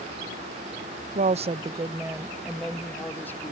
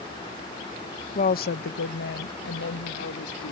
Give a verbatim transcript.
Well said, the good man, and then he held his peace.